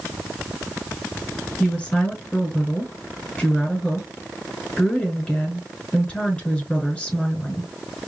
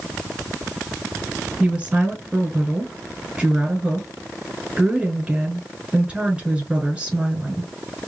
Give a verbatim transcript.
He was silent for a little, drew out a hook, drew it in again, then turned to his brother, smiling.